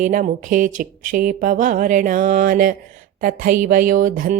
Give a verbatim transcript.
मुखे चिक्षेपवारणान् तथैव योधन्